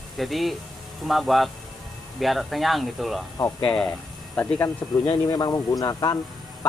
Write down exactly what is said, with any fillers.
Jadi cuma buat biar kenyang gitu loh. Oke. Tadi kan sebelumnya ini memang menggunakan